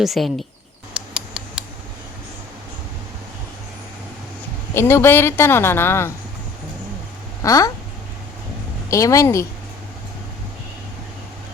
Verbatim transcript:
చూసేయండి. ఎందుకు బెదిరిస్తానో నానా? ఏమైంది?